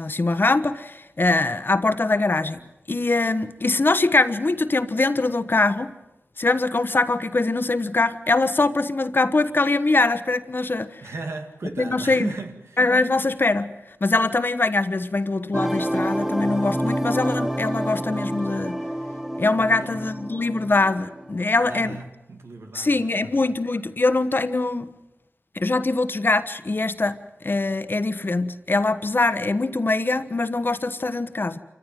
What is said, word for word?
assim uma rampa, eh, à porta da garagem. E, eh, e se nós ficarmos muito tempo dentro do carro, se estivermos a conversar qualquer coisa e não saímos do carro, ela sobe para cima do capô e fica ali a miar, à espera que nós, eh, que nós saímos, à à nossa espera. Mas ela também vem, às vezes vem do outro lado da estrada, também não gosto muito, mas ela, ela gosta mesmo de. É uma gata de, de liberdade. Ela é. De liberdade. Sim, é muito, muito. Eu não tenho. Eu já tive outros gatos e esta é, é diferente. Ela, apesar, é muito meiga, mas não gosta de estar dentro de casa.